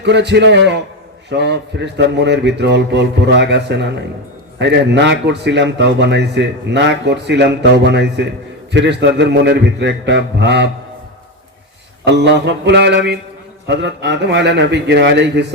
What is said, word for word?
করেছিল সব ফেরেশতার মনের ভিতরে অল্প অল্প রাগ আছে না নাই? আরে না করছিলাম তাও বানাইছে, না করছিলাম তাও বানাইছে। ফেরেশতাদের মনের ভিতরে একটা ভাব। আল্লাহ রাব্বুল আলামিন হযরত আদম আলাইহিস